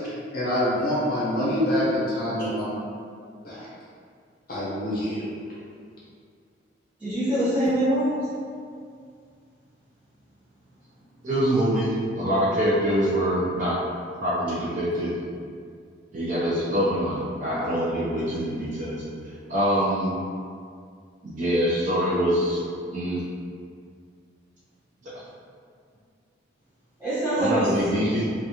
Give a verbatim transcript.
and I want my money back and time to my back. I will. Did you feel the same way, Marcus? It was a little weak. A lot of characters were not properly depicted. Yeah, there's no, no, no, no. I don't want to give away too many details. Um, yeah, story was. Mm, It sounds I'm like not you. really deep.